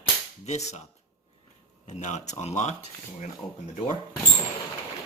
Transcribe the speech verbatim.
this up. And now it's unlocked, and we're going to open the door.